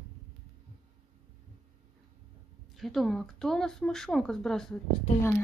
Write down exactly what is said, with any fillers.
Я думала, кто у нас мошонка сбрасывает постоянно?